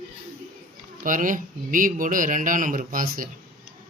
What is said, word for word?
பாருங்கள், B board ரெண்டாம் number pass.